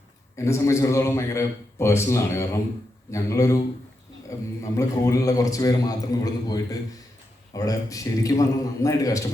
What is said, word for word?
എന്നെ സംബന്ധിച്ചിടത്തോളം ഭയങ്കര പേഴ്സണലാണ്. കാരണം ഞങ്ങളൊരു നമ്മളെ ക്രൂവിലുള്ള കുറച്ച് പേര് മാത്രം ഇവിടുന്ന് പോയിട്ട് അവിടെ ശരിക്കും പറഞ്ഞാൽ നന്നായിട്ട് കഷ്ടപ്പെട്ടു.